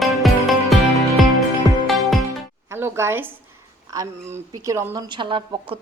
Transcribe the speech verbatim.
hello guys, আমি পিকে রন্ধনশালার পক্ষ